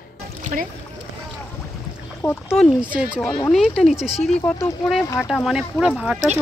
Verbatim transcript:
কত নিচে জল, অনেকটা নিচে, সিঁড়ি কত উপরে, ভাটা মানে পুরো ভাটা